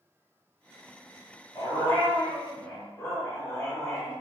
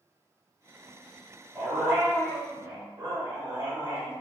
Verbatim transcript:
(no speech)